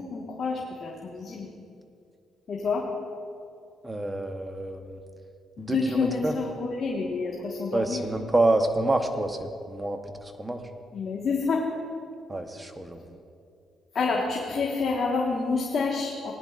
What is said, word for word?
On croit, je préfère être invisible. Et toi? Euh, deux deux kilomètres kilomètres heure. heure, oui, mais à trois cents Ouais, c'est degrés. même pas ce qu'on marche, quoi. C'est moins rapide que ce qu'on marche. Mais c'est ça. Ouais, c'est chaud, j'avoue. Alors, tu préfères avoir une moustache en